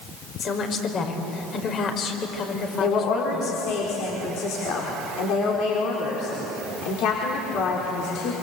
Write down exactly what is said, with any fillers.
So much the better, and perhaps she could cover her father's... They were ordered to stay in San Francisco, and they obeyed orders. And Captain McBride and his two